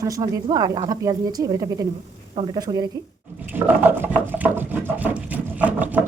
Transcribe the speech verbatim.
অনেক সময় দিয়ে দেবো। আর আধা পেঁয়াজ নিয়েছি, এবার এটা বেটে নেব। টমেটোটা সরিয়ে রেখি।